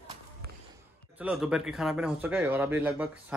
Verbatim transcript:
चलो दोपहर की खाना पीना हो चुका है और अभी लगभग